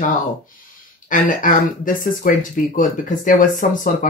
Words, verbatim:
all. And um, this is going to be good because there was some sort of a